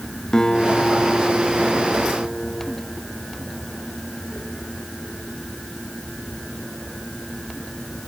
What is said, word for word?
(no speech)